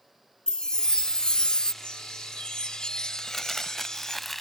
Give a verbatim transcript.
(no speech)